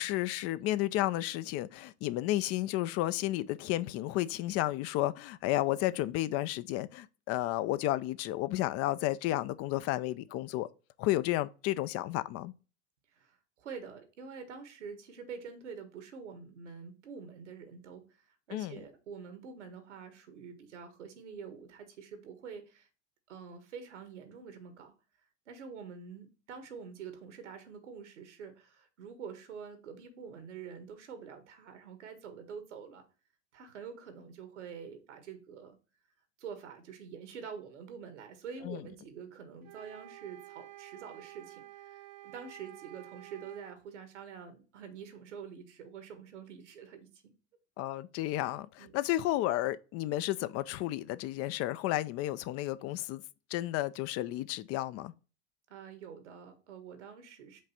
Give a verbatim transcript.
是是，面对这样的事情，你们内心就是说心里的天平会倾向于说，哎呀，我再准备一段时间，呃，我就要离职，我不想要在这样的工作范围里工作，会有这样这种想法吗？会的，因为当时其实被针对的不是我们部门的人都，而嗯。且我们部门的话属于比较核心的业务，它其实不会，嗯、非常严重的这么搞。但是我们当时我们几个同事达成的共识是，如果说隔壁部门的人都受不了他，然后该走的都走了，他很有可能就会把这个做法就是延续到我们部门来，所以我们嗯。几个可能遭殃是早迟早的事情。当时几个同事都在互相商量，啊，你什么时候离职，我什么时候离职了已经。哦，这样。那最后儿你们是怎么处理的这件事儿？后来你们有从那个公司真的就是离职掉吗？啊，有的，呃，我当时是